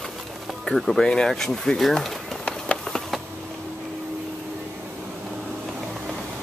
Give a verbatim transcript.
Kurt Cobain action figure.